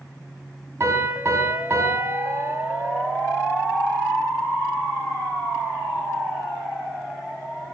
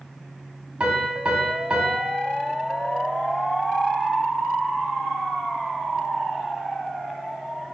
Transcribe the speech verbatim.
(no speech)